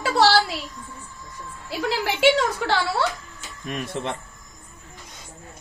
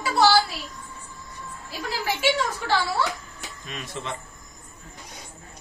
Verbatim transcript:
బాగుంది. ఇప్పుడు నేను పెట్టింది ఊడ్చుకుంటావు నువ్వు. సూపర్.